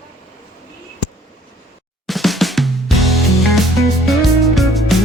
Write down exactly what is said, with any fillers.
(no speech)